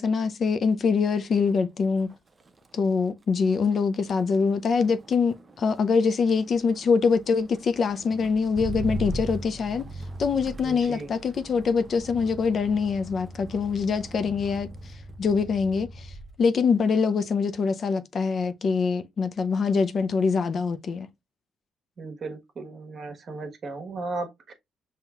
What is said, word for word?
तो ना ऐसे इन्फीरियर फ़ील करती हूँ। तो जी, उन लोगों के साथ ज़रूर होता है जबकि अ, अगर जैसे यही चीज़ मुझे छोटे बच्चों की किसी क्लास में करनी होगी अगर मैं टीचर होती शायद, तो मुझे इतना नहीं जी। लगता क्योंकि छोटे बच्चों से मुझे कोई डर नहीं है इस बात का कि वो मुझे जज करेंगे या जो भी कहेंगे। लेकिन बड़े लोगों से मुझे थोड़ा-सा लगता है कि मतलब वहाँ जजमेंट थोड़ी ज़्यादा होती है। बिल्कुल, मैं समझ गया हूँ। आप